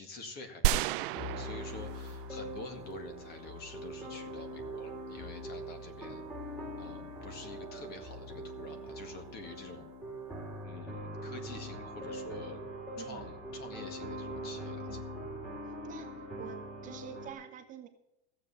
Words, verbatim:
一次税还高，所以说很多很多人才流失都是去到美国了，因为加拿大这边啊、呃、不是一个特别好的这个土壤吧，就是说对于这种嗯科技型或者说创创业型的这种企业来讲。那我就是加拿大跟美